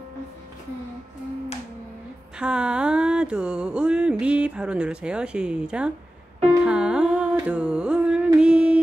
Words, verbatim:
파, 둘, 미 바로 누르세요. 시작. 파, 둘, 미.